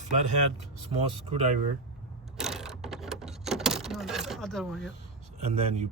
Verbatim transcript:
flathead small screwdriver. No, the other one, yeah. And then you